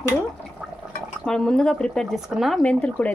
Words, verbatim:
ఇప్పుడు మనం ముందుగా ప్రిపేర్ చేసుకున్న మెంతులు పొడి